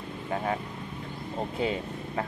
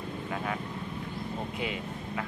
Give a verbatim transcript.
นะฮะโอเคนะ